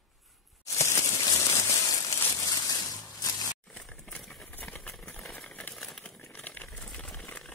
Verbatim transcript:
(no speech)